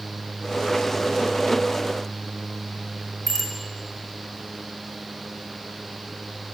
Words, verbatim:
(no speech)